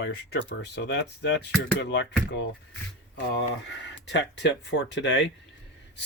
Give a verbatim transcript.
wire stripper. So that's that's your good electrical uh, tech tip for today.